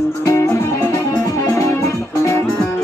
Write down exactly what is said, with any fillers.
(no speech)